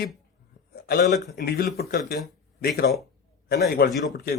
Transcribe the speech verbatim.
अलग अलग individual put करके देख रहा हूँ, है ना, एक बार जीरो पुट किया